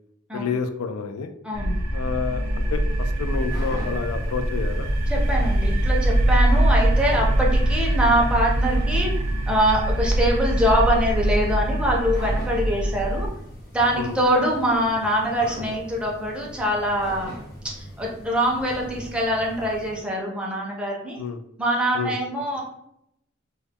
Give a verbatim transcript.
పెళ్లి అవును. జేసుకోవడం అనేది. అవును. ఆహ్, అంటే ఫస్ట్ మీ ఇంట్లో అలాగా అప్రోచ్ అయ్యారా? చెప్పానండి. ఇంట్లో చెప్పాను. అయితే అప్పటికి నా పార్ట్నర్‌కి ఆహ్, ఒక స్టేబుల్ జాబ్ అనేది లేదు అని వాళ్ళు వెనకడుగేశారు. దానికి హ్మ్. తోడు మా నాన్నగారి స్నేహితుడొకడు చాలా రాంగ్ వేలో తీసుకెళ్ళాలని ట్రై చేశారు మా నాన్నగారిని. హ్మ్. మా నాన్న హ్మ్. ఏమో